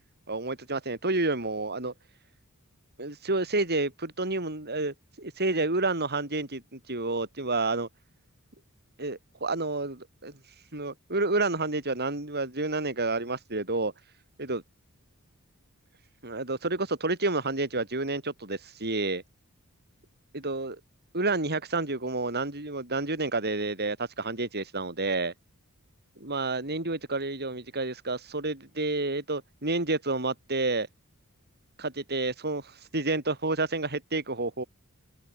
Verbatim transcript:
思い立ちませんね。というよりも、あのせいぜいプルトニウム、せいぜいウランの半電池をはあのえあのウランの半電池は何は十何年かありますけれど、えっと、えっと、それこそトリチウムの半電池はじゅうねんちょっとですし、えっと、ウランにひゃくさんじゅうごも何十何十年かで、で、で確か半電池でしたので、まあ、燃料位とから以上短いですが、それで、えっと、年月を待って、かけて、その自然と放射線が減っていく方法